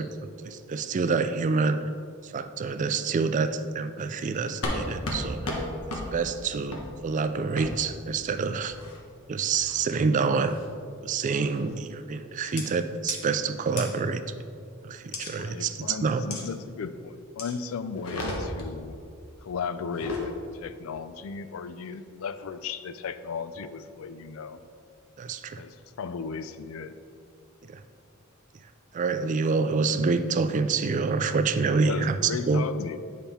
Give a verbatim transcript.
So there's still that human factor. There's still that empathy that's needed. So it's best to collaborate instead of just sitting down and saying you're being defeated. It's best to collaborate with the future. It's, it's now. That's a good point. Find some way to collaborate with the technology, or you leverage the technology with what you know. That's true. That's probably ways to do it. Yeah. Yeah. All right, Leo. It was great talking to you. Unfortunately, I have to go.